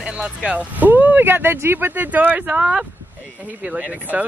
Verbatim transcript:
and let's go. Ooh, we got the Jeep with the doors off. Hey, he'd be looking so